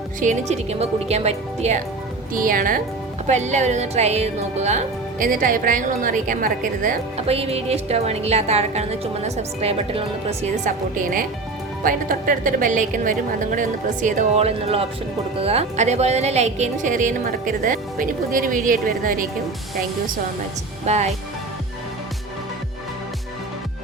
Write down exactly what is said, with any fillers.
ക്ഷീണിച്ചിരിക്കുമ്പോൾ കുടിക്കാൻ പറ്റിയ ടീ ആണ്. അപ്പോൾ എല്ലാവരും ഒന്ന് ട്രൈ ചെയ്ത് നോക്കുക. എന്നിട്ട് അഭിപ്രായങ്ങളൊന്നും അറിയിക്കാൻ മറക്കരുത്. അപ്പോൾ ഈ വീഡിയോ ഇഷ്ടമാണെങ്കിൽ ആ താഴെ കാണുന്ന ചുമന്ന സബ്സ്ക്രൈബ് ബട്ടണിൽ ഒന്ന് പ്രസ് ചെയ്ത് സപ്പോർട്ട് ചെയ്യണേ. അപ്പോൾ അതിൻ്റെ തൊട്ടടുത്തൊരു ബെല്ലൈക്കൺ വരും, അതും കൂടെ ഒന്ന് പ്രസ് ചെയ്ത് ഓൾ എന്നുള്ള ഓപ്ഷൻ കൊടുക്കുക. അതേപോലെ തന്നെ ലൈക്ക് ചെയ്യാനും ഷെയർ ചെയ്യാനും മറക്കരുത്. അപ്പോൾ ഇനി പുതിയൊരു വീഡിയോ ആയിട്ട് വരുന്നവരേക്കും thank you so much. By.